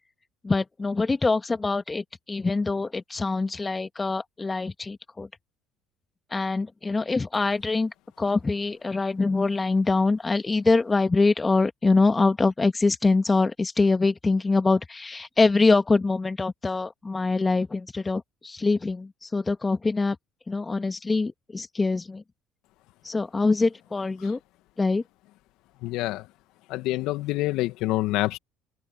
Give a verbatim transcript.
but nobody talks about it even though it sounds like a life cheat code. And you know, if I drink coffee right before lying down, I'll either vibrate or, you know, out of existence, or stay awake thinking about every awkward moment of the my life instead of sleeping. So the coffee nap, you know, honestly scares me. So how's it for you? Like, Yeah, at the end of the day, like you know naps